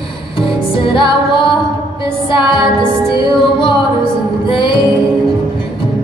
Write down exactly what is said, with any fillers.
Said I walk beside the still waters and they